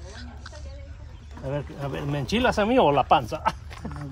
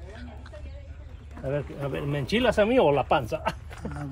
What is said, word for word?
A ver, a ver, ¿me enchilas a mí o la panza?